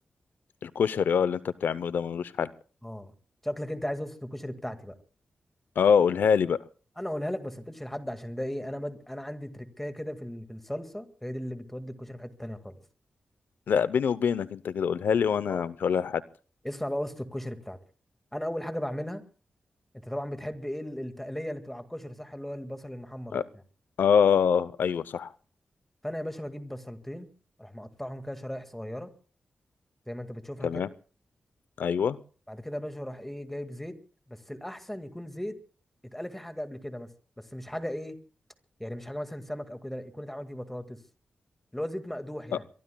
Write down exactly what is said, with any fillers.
الكشري اه اللي انت بتعمله ده ملوش حل. اه. شكلك انت عايز وصفه الكشري بتاعتي بقى. اه قولها لي بقى. انا اقولها لك بس ما تقولش لحد، عشان ده ايه، انا بد... انا عندي تركايه كده في ال- في الصلصه، هي دي اللي بتودي الكشري في حته تانيه خالص. لا بيني وبينك انت كده قولها لي وانا اه. مش هقولها لحد. اسمع بقى وصفه الكشري بتاعتي. انا اول حاجه بعملها، انت طبعا بتحب ايه ال- التقليه اللي بتبقى على الكشري صح، اللي هو البصل المحمر اه, وبتاع. آه ايوه صح. فانا يا باشا بجيب بصلتين، اروح مقطعهم كده شرايح صغيره زي ما انت بتشوفها كده. تمام. ايوه. بعد كده يا باشا اروح ايه جايب زيت، بس الاحسن يكون زيت اتقلى فيه حاجه قبل كده مثلا، بس مش حاجه ايه، يعني مش حاجه مثلا سمك او كده، لا، يكون اتعمل فيه بطاطس، اللي هو زيت مقدوح يعني. اه